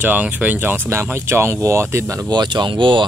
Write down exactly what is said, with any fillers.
chọn chuyên chọn đam hãy chọn vò thịt bạn vò chọn vò